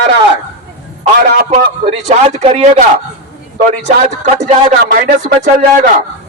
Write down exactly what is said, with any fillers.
रहा है और आप रिचार्ज करिएगा तो रिचार्ज कट जाएगा, माइनस में चल जाएगा।